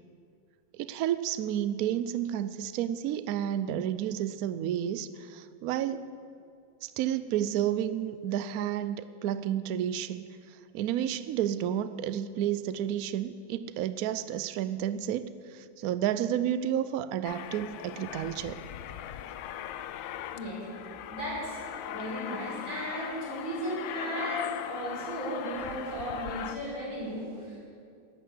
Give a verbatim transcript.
It helps maintain some consistency and reduces the waste while still preserving the hand plucking tradition. Innovation does not replace the tradition, it uh, just strengthens it. So that is the beauty of uh, adaptive agriculture.